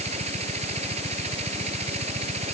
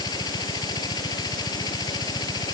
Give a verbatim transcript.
(no speech)